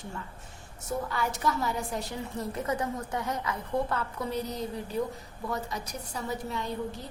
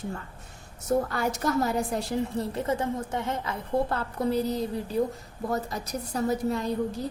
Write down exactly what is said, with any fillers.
माँ। सो so, आज का हमारा सेशन यहीं पे ख़त्म होता है। आई होप आपको मेरी ये वीडियो बहुत अच्छे से समझ में आई होगी।